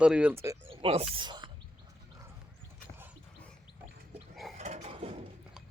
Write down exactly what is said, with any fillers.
তরিবেলতে মাছ।